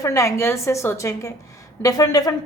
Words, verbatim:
different angle से सोचेंगे, different different